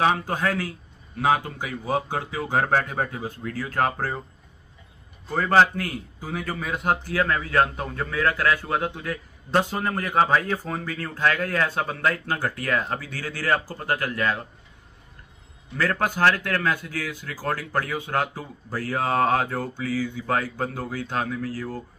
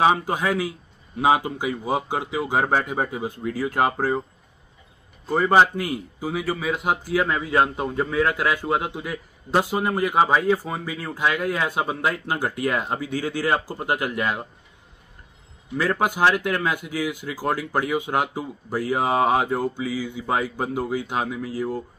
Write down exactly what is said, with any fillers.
काम तो है नहीं, ना तुम कहीं वर्क करते हो, घर बैठे बैठे बस वीडियो चाप रहे हो। कोई बात नहीं, तूने जो मेरे साथ किया मैं भी जानता हूँ। जब मेरा क्रैश हुआ था तुझे दसों ने मुझे कहा भाई ये फोन भी नहीं उठाएगा, ये ऐसा बंदा इतना घटिया है। अभी धीरे धीरे आपको पता चल जाएगा। मेरे पास सारे तेरे मैसेजेस रिकॉर्डिंग पड़ी है उस रात, तू भैया आ जाओ प्लीज, बाइक बंद हो गई थाने में, ये वो।